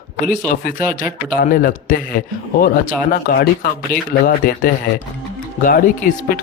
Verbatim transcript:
Police officer झटपटाने लगते हैं और अचानक गाड़ी का ब्रेक लगा देते हैं। गाड़ी की स्पीड